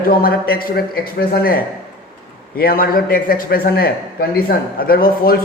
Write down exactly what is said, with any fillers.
जो हमारा text expression है, ये हमारा जो टेक्स्ट एक्सप्रेशन है कंडीशन, अगर वो फॉल्स